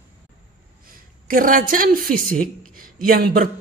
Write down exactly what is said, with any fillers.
Kerajaan fisik yang ber